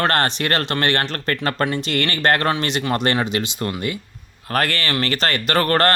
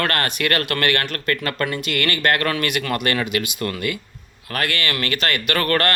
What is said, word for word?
కూడా సీరియల్ తొమ్మిది గంటలకు పెట్టినప్పటి నుంచి ఈయనకి బ్యాక్గ్రౌండ్ మ్యూజిక్ మొదలైనట్టు తెలుస్తుంది. అలాగే మిగతా ఇద్దరు కూడా